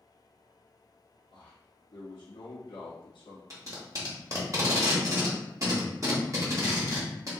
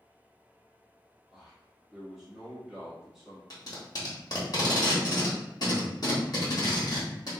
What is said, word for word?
There was no doubt that something